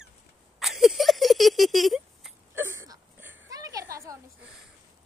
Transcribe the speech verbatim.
Tällä kertaa se onnistuu.